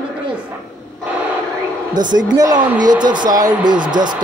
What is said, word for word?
The signal on V H F side is just